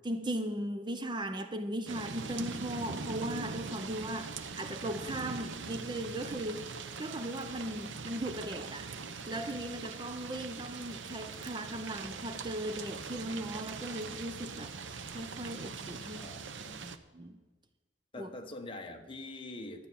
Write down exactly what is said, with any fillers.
จริงๆวิชาเนี้ยเป็นวิชาที่เต้นไม่ชอบเพราะว่าด้วยความที่ว่าอาจจะตรงข้ามนิดนึงก็คือด้วยความที่ว่ามันมันอยู่กับแดดอะแล้วทีนี้มันจะต้องวิ่งต้องใช้พละกำลังพอเจอแดดที่มันร้อนแล้วก็เลยรู้สึกแบบไม่ค่อยโอเคแต่แต่ส่วนใหญ่อ่ะพี่